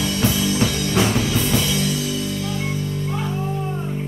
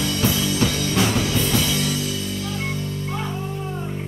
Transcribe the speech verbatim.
(no speech)